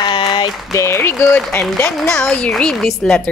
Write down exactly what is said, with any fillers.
Right. Very good. And then now you read this letter